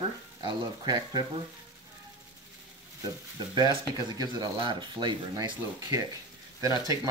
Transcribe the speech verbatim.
I love cracked pepper the, the best because it gives it a lot of flavor, a nice little kick. Then I take my